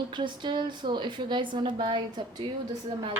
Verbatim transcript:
crystal. So if you guys want to buy, it's up to you. This is a malachite